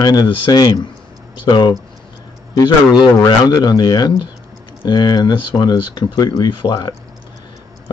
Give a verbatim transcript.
kind of the same. So these are a little rounded on the end, and this one is completely flat.